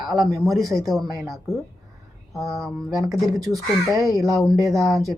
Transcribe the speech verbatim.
చాలా మెమరీస్ అయితే ఉన్నాయి నాకు. వెనక తిరిగి చూసుకుంటే ఇలా ఉండేదా అని చెప్పి